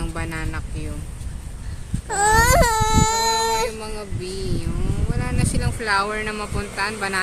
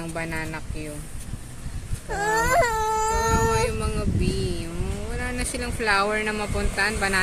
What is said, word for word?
ng banana Q. Kawawa yung mga bee. Oh, wala na silang flower na mapuntahan. Banana